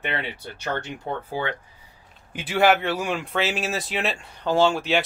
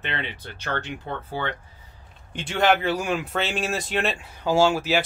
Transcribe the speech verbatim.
there, and it's a charging port for it. You do have your aluminum framing in this unit, along with the extra